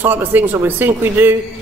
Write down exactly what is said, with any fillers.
type of things that we think we do.